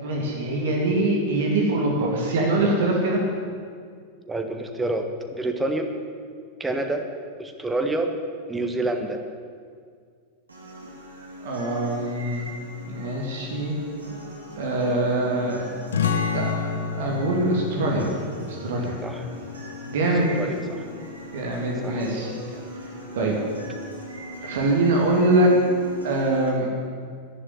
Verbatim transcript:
ماشي، هي دي هي دي في اوروبا، بس يعني قول لي اختيارات كده. طيب الاختيارات: بريطانيا، كندا، استراليا، نيوزيلندا. أم... ماشي. أه... لا، اقول استراليا. استراليا. صح. جامد. استراليا صح. جامد، صح. ماشي. طيب، خليني اقول لك.